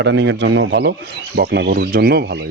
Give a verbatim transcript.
কাটানিংয়ের জন্য ভালো, বকনা গরুর জন্য ভালো।